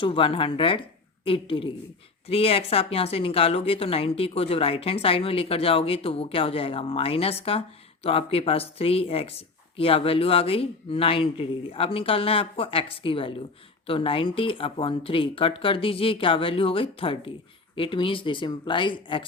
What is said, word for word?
To one hundred eighty degree. Three x आप यहाँ से निकालोगे तो नाइन्टी को जब राइट हैंड साइड में लेकर जाओगे तो वो क्या हो जाएगा माइनस का, तो आपके पास थ्री एक्स की आप वैल्यू आ गई नाइन्टी डिग्री। अब निकालना है आपको एक्स की वैल्यू, तो नाइन्टी अपॉन थ्री कट कर दीजिए, क्या वैल्यू हो गई thirty. It means this implies x